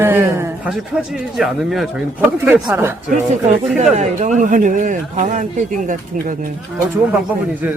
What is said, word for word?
네. 다시 펴지지 않으면 저희는 어떻게 팔아? 그렇지, 더군다나 이런 거는 방한 패딩 같은 거는. 어, 좋은 방법은 이제